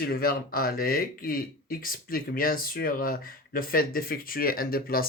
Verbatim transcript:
le verbe aller qui explique bien sûr le fait d'effectuer un déplacement.